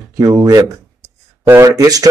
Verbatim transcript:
Q F. For each